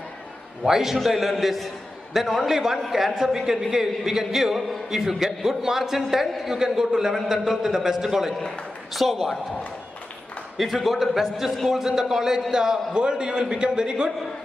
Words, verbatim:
Why should I learn this? Then only one answer we can, we can, we can give. If you get good marks in tenth, you can go to eleventh and twelfth in the best college. So what? If you go to best schools in the college, the world, you will become very good.